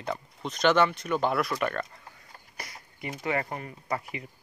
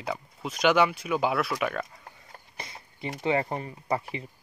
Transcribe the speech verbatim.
দাম, খুচরা দাম ছিল বারোশো টাকা, কিন্তু এখন পাখির